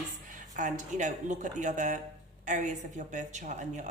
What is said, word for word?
and, you know, look at the other areas of your birth chart and your